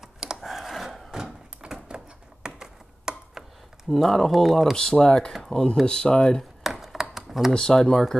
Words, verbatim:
Not a whole lot of slack on this side, on this side marker.